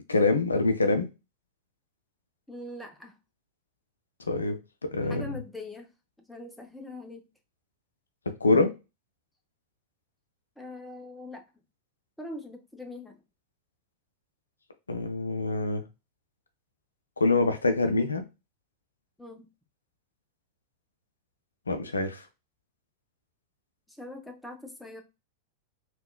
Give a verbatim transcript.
كلام، ارمي كلام. لا، طيب حاجة آه، مادية عشان نسهلها عليك. الكورة. آه لا، الكرة مش بترميها. آه، كل ما بحتاج ارميها. مم. لا مش عارف. الشبكة بتاعة الصياد.